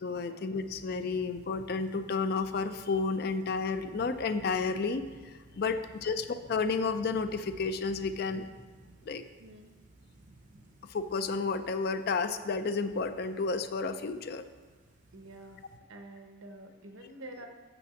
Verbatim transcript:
So I think it's very important to turn off our phone entire, not entirely, but just by turning off the notifications, we can like Hmm. focus on whatever task that is important to us for our future. Yeah, and uh, even there are